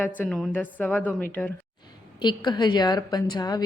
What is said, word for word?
ਚਨੋਨ ਦਾ ਸਵਾ ਦੋ ਮੀਟਰ ਇੱਕ ਹਜ਼ਾਰ ਪੰਜਾਹ